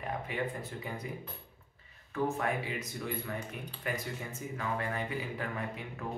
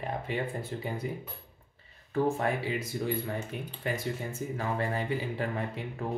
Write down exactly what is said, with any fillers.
tap here. Friends, you can see two five eight zero is my pin. Friends, you can see now when I will enter my pin two